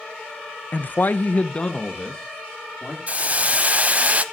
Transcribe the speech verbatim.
And why he had done all this, why...